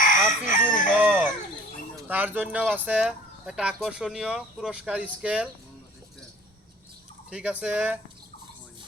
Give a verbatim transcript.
হাফিজুল হক, তার জন্য আছে একটা আকর্ষণীয় পুরস্কার স্কেল। ঠিক আছে,